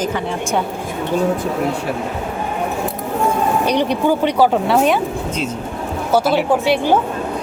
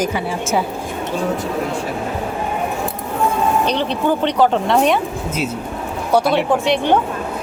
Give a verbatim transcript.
এখানে আচ্ছা এগুলো কি পুরোপুরি কটন না ভাইয়া? জি জি। কত করে পড়বে এগুলো?